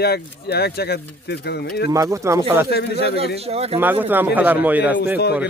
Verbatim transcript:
یک یک چک تیز کردم. ما گفتم هم خلاص. ما گفتم هم خلاص مایل است.